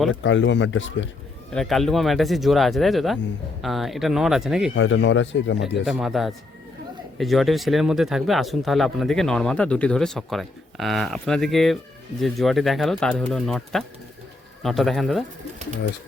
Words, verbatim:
বলো কালডুমা ম্যাড্রাস পেয়ার। এটা কালডুমা ম্যাড্রাসের জোড়া আছে তাই তো? দা এটা নর আছে নাকি? হ্যাঁ এটা নর আছে, এটা মাদি আছে, এটা মাদা আছে। এই জোড়াটির সেলের মধ্যে থাকবে। আসুন তাহলে আপনাদেরকে নর মাদা দুটি ধরে শখ করাই। আপনাদেরকে যে জোড়াটি দেখালো তার হলো নরটা। নরটা দেখেন দাদা।